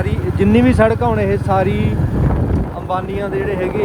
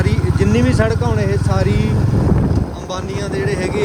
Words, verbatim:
ਜਿੰਨੀ ਵੀ ਸੜਕ ਹੁਣ ਇਹ ਸਾਰੀ ਅੰਬਾਨੀਆਂ ਦੇ ਜਿਹੜੇ ਹੈਗੇ